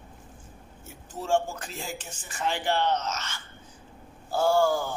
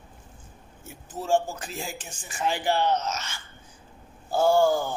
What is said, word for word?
ये पूरा बकरी है, कैसे खाएगा?